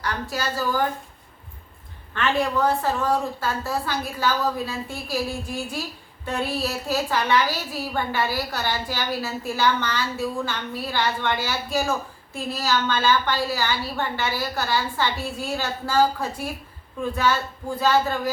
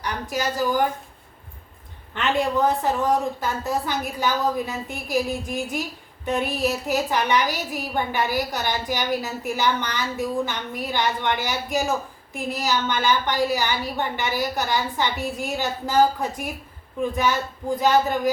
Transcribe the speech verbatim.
आमच्या जवळ आले व सर्व वृत्तांत सांगितला व विनंती केली जी जी तरी येथे चालावे जी. भंडारेकरांच्या विनंतीला मान देऊन आम्ही राजवाड्यात गेलो. तिने आम्हाला पाहिले आणि भंडारेकरांसाठी जी रत्न खचित पूजा पूजा द्रव्य